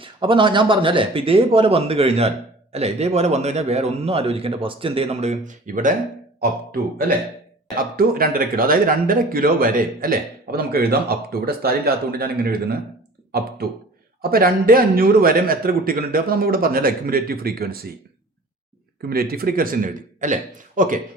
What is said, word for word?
അപ്പോൾ ഞാൻ പറഞ്ഞു അല്ലേ, അപ്പോൾ ഇതേപോലെ വന്നു കഴിഞ്ഞാൽ അല്ലേ, ഇതേപോലെ വന്നു കഴിഞ്ഞാൽ വേറെ ഒന്നും ആലോചിക്കേണ്ട. ഫസ്റ്റ് എന്ത് ചെയ്യും നമ്മൾ, ഇവിടെ അപ് ടു അല്ലേ, അപ് ടു രണ്ടര കിലോ, അതായത് രണ്ടര കിലോ വരെ അല്ലേ. അപ്പോൾ നമുക്ക് എഴുതാം അപ് ടു. ഇവിടെ സ്ഥലം ഇല്ലാത്തതുകൊണ്ട് ഞാൻ ഇങ്ങനെ എഴുതുന്നത് അപ് ടു. അപ്പോൾ രണ്ട് അഞ്ഞൂറ് വരെ എത്ര കുട്ടികളുണ്ട്? അപ്പോൾ നമ്മൾ ഇവിടെ പറഞ്ഞല്ലേ ക്യുമുലേറ്റീവ് ഫ്രീക്വൻസി, ക്യുമുലേറ്റീവ് ഫ്രീക്വൻസി എന്ന് എഴുതി അല്ലേ. ഓക്കെ,